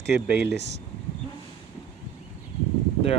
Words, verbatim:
Okay, Bayless. There